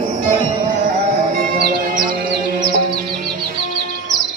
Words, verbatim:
(no speech)